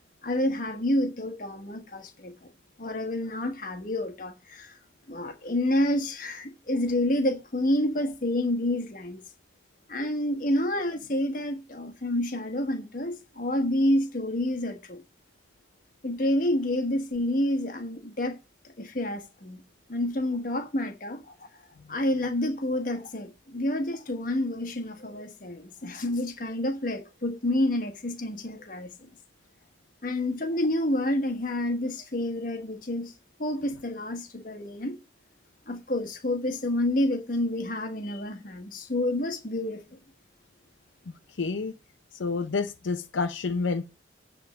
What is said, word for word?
I will have you without armor cast breaker, or I will not have you at all. God, Inej is really the queen for saying these lines. And you know, I would say that uh, from Shadowhunters, all these stories are true. It really gave the series um, depth, if you ask me. And from Dark Matter, I love the quote that said, "We are just one version of ourselves," which kind of like put me in an existential crisis. And from the New World, I had this favorite, which is "Hope is the last rebellion." Of course, hope is the only weapon we have in our hands. So it was beautiful. Okay, so this discussion went